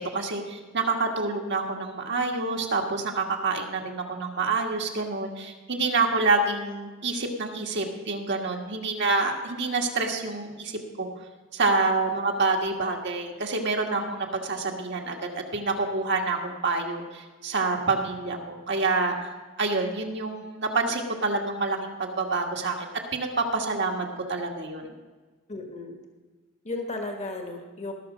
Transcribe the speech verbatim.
Kasi nakakatulog na ako ng maayos, tapos nakakakain na rin ako ng maayos, gano'n. Hindi na ako laging isip ng isip, yung gano'n. Hindi na hindi na stress yung isip ko sa mga bagay-bagay kasi meron na akong napagsasabihan agad at may nakukuha na akong payo sa pamilya ko. Kaya ayun, yun yung napansin ko talagang malaking pagbabago sa'kin at pinagpapasalamat ko talaga yun. Mm. Yun talaga ano, yung